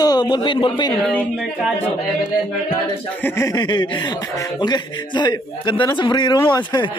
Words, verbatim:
Oh, ballpen, ballpen. Evelyn Mercado. Evelyn Mercado siya. Okay, so, ganda ng sombrero mo.